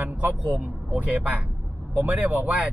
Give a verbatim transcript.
ครอบคลุมโอเคป่ะผมไม่ได้บอกว่า